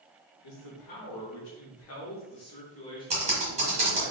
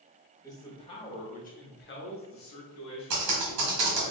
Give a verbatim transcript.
is the power which impels the circulation of the lymphocytes